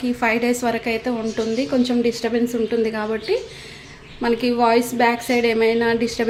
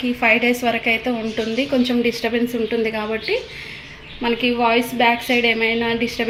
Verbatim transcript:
ఈ five days వరకు అయితే ఉంటుంది. కొంచెం డిస్టర్బెన్స్ ఉంటుంది కాబట్టి మనకి వాయిస్ బ్యాక్ సైడ్ ఏమైనా డిస్టర్బెన్స్